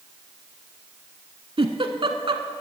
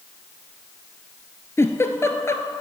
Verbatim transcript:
(no speech)